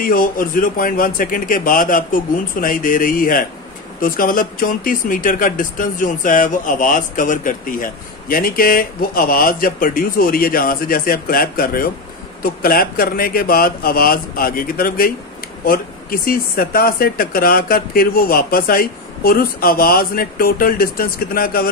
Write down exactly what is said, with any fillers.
हो और zero point one second के बाद आपको गूंज सुनाई दे रही है तो उसका मतलब चौंतीस मीटर का डिस्टेंस जो सा है वो आवाज कवर करती है। यानी कि वो आवाज जब प्रोड्यूस हो रही है जहां से, जैसे आप क्लैप कर रहे हो तो क्लैप करने के बाद आवाज आगे की तरफ गई और किसी सतह से टकरा कर फिर वो वापस आई और उस आवाज ने टोटल डिस्टेंस कितना कवर